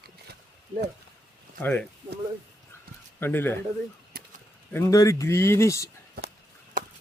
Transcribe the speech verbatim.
അതെ കണ്ടില്ലേ, എന്തോ ഒരു ഗ്രീനിഷ്